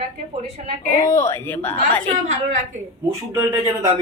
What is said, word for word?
রাখে পরিশোনাকে ও যে বাবা ভালো রাখে। মুসুর ডালটা যেন দামি